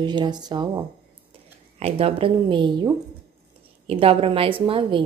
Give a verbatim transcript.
o girassol, ó. Aí dobra no meio e dobra mais uma vez.